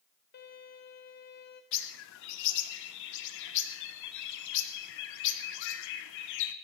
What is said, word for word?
(no speech)